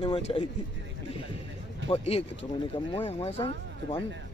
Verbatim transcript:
नहीं चाहिए और एक तो उन्होंने कहा मैं हमारे संग